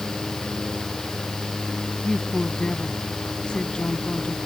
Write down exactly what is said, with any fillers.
You poor devil, said John Fogerty.